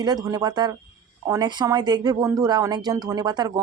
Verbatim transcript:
দিলে ধনেপাতার অনেক সময় দেখবে বন্ধুরা অনেকজন ধনেপাতার